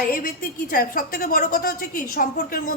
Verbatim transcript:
এই ব্যক্তি কি চায়? সব থেকে বড় কথা হচ্ছে কি সম্পর্কের মধ্যে